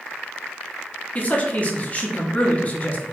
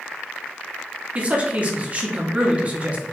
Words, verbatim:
If such cases should come early to suggest